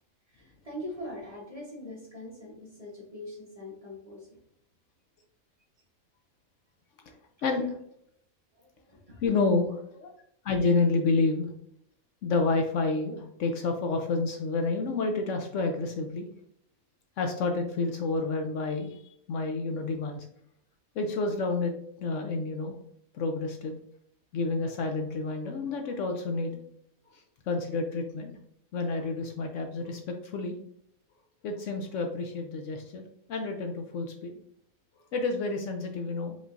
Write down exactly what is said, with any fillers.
Thank you for addressing this concern with such a patience and composure. And you know, I genuinely believe the Wi-Fi takes off often when I you know multitask too aggressively. As thought, it feels overwhelmed by my you know demands. It shows down it uh, in you know progressive, giving a silent reminder that it also need considered treatment. When I reduce my tabs respectfully, it seems to appreciate the gesture and return to full speed. It is very sensitive, you know,